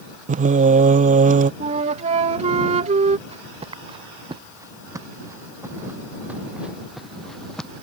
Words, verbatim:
(no speech)